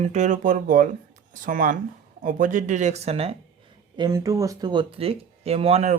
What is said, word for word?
M two এর উপর বল সমান অপোজিট ডিরেকশনে এম টু বস্তু কর্তৃক এম ওয়ান এর